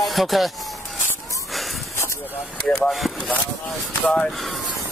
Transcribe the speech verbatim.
Okay.